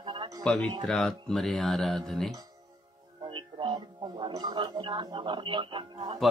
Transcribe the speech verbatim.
ಪವಿತ್ರಾತ್ಮರೇ ಆರಾಧನೆ.